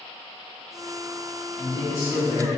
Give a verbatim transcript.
And things go well.